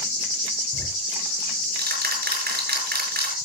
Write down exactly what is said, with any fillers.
(no speech)